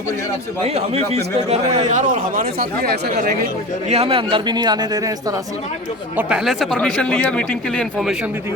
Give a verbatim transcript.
नहीं, हम ही फीस पे कर रहे हैं यार, और हमारे साथ भी ऐसे करेंगे, ये हमें अंदर भी नहीं आने दे रहे हैं इस तरह से। और पहले से परमिशन ली है, मीटिंग के लिए इन्फॉर्मेशन भी दी।